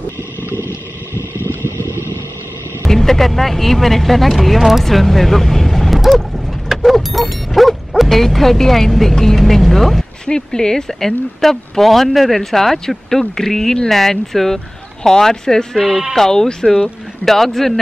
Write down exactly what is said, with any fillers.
ఇంతకన్నా ఈ మినిట్లో నాకు ఏం అవసరం లేదు. ఎయిట్ థర్టీ అయింది ఈవినింగ్. ఈ ప్లేస్ ఎంత బాగుందో తెలుసా, చుట్టూ green lands, horses, cows, dogs ఉన్నాయి.